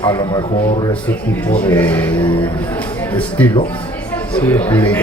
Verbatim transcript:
A lo mejor este tipo de estilo sí. le